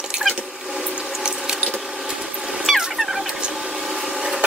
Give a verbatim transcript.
(no speech)